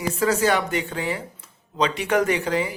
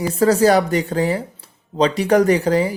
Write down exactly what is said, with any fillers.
इस तरह से आप देख रहे हैं, वर्टिकल देख रहे हैं।